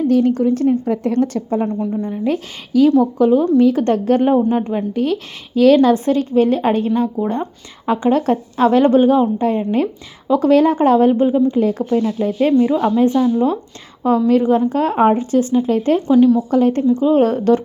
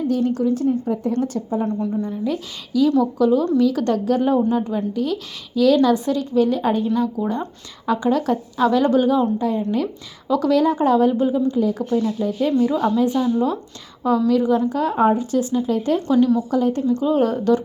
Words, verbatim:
దీని గురించి నేను ప్రత్యేకంగా చెప్పాలనుకుంటున్నానండి. ఈ మొక్కలు మీకు దగ్గరలో ఉన్నటువంటి ఏ నర్సరీకి వెళ్ళి అడిగినా కూడా అక్కడ అవైలబుల్గా ఉంటాయండి. ఒకవేళ అక్కడ అవైలబుల్గా మీకు లేకపోయినట్లయితే మీరు అమెజాన్లో మీరు కనుక ఆర్డర్ చేసినట్లయితే కొన్ని మొక్కలు అయితే మీకు దొరుకు